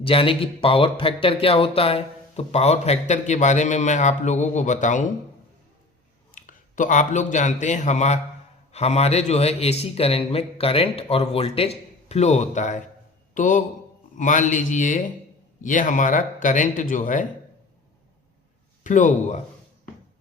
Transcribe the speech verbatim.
यानी कि power factor क्या होता है। तो पावर फैक्टर के बारे में मैं आप लोगों को बताऊं तो आप लोग जानते हैं हमा हमारे जो है एसी करंट में करंट और वोल्टेज फ्लो होता है। तो मान लीजिए ये हमारा करंट जो है फ्लो हुआ,